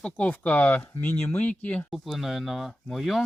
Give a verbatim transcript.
Упаковка міні-мийки, купленої на Мойо.